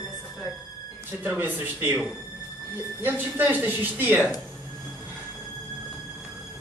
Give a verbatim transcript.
să plec. Ce trebuie să știu? El citește și știe.